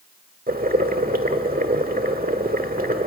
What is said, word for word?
(no speech)